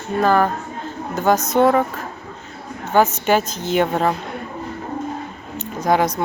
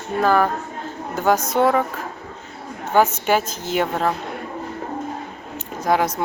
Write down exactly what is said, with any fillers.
на два сорок двадцять п'ять євро. Зараз